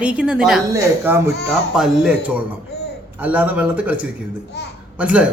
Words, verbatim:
പല്ലേക്കാൻ വിട്ടാ പല്ലേച്ചോളണം, അല്ലാതെ വെള്ളത്തിൽ കളിച്ചിരിക്കരുത്. മനസ്സിലായോ?